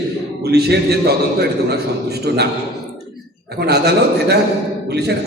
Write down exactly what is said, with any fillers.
পুলিশের যে তদন্ত এটা তোমরা সন্তুষ্ট না। এখন আদালত এটা পুলিশের